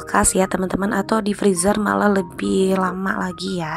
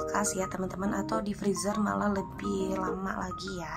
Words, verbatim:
kulkas ya teman-teman, atau di freezer malah lebih lama lagi ya.